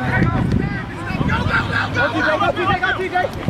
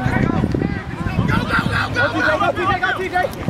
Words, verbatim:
Go, go, go, go! Go, T J, go, T J, go, T J!